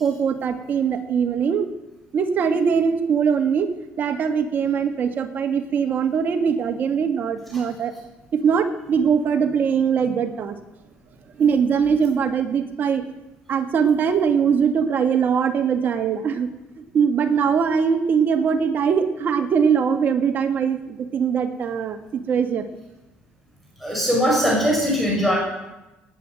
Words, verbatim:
for four thirty in the evening. We study there in school only. Later we came and fresh up, and if we want to read, we again read. Not not. Uh, if not, we go for the playing like that task. In examination part, I it's my at sometimes I used to cry a lot in the child. But now I think about it, I actually laugh every time I think that uh, situation. Uh, so, what subjects did you enjoy?